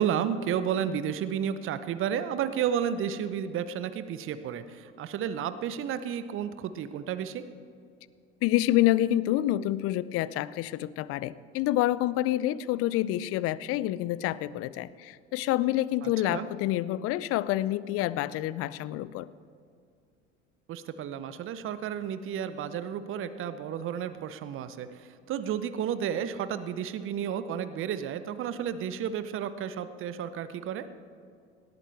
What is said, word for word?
শুনলাম কেউ বলেন বিদেশি বিনিয়োগ চাকরি বাড়ে আবার কেউ বলেন দেশীয় বি- ব্যবসা নাকি পিছিয়ে পড়ে। আসলে লাভ বেশি নাকি কোন ক্ষতি কোনটা বেশি? বিদেশি বিনিয়োগে কিন্তু নতুন প্রযুক্তি আর চাকরির সুযোগটা বাড়ে, কিন্তু বড় কোম্পানি এলে ছোট যে দেশীয় ব্যবসা এগুলো কিন্তু চাপে পড়ে যায়। তো সব মিলে কিন্তু আচ্ছা, লাভ হতে নির্ভর করে সরকারের নীতি আর বাজারের ভারসাম্যের উপর। বুঝতে পারলাম। আসলে সরকারের নীতি আর বাজারের উপর একটা বড় ধরনের ভারসাম্য আছে। তো যদি কোনো দেশ হঠাৎ বিদেশি বিনিয়োগ অনেক বেড়ে যায় তখন আসলে দেশীয় ব্যবসা রক্ষায় সত্ত্বে সরকার কি করে?